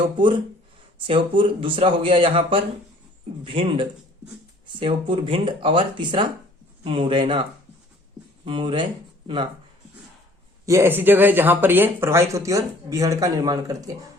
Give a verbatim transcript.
सेवपुर, सेवपुर, दूसरा हो गया यहाँ पर भिंड, सेवपुर भिंड, और तीसरा मुरैना, मुरैना। ये ऐसी जगह है जहां पर ये प्रवाहित होती है और बीहड़ का निर्माण करते हैं।